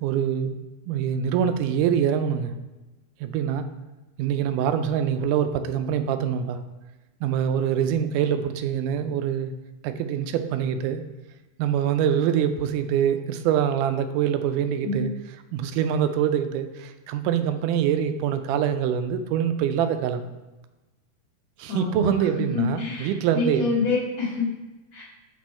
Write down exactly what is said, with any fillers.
ஒரு நிறுவனத்த ஏறி இறங்கணுங்க. எப்படின்னா, இன்னைக்கு நம்ம ஆரம்பிச்சோம்னா, இன்னைக்கு ஃபுல்லா ஒரு பத்து கம்பெனிய பார்த்துடணும்ப்பா. நம்ம ஒரு ரெஸ்யூம் கையில புடிச்சுக்கின்னு, ஒரு டக்கெட் இன்ஷர்ட் பண்ணிக்கிட்டு, நம்ம வந்து விபூதிய பூசிக்கிட்டு, கிறிஸ்தவங்களா இருந்தா கோயில்ல போய் வேண்டிக்கிட்டு, முஸ்லீமா இருந்தா தொழுதுக்கிட்டு, கம்பெனி கம்பெனியா ஏறி போன காலங்கள் வந்து தொழில்நுட்பம் இல்லாத காலம். இப்போ ஆமா. வந்து எப்படின்னா, வீட்ல இருந்தே வீட்ல இருந்தே